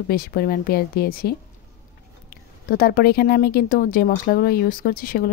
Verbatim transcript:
বেশি পরিমাণ পেঁয়াজ দিয়েছি। তো তারপরে এখানে আমি কিন্তু যে মশলাগুলো ইউজ করছি সেগুলো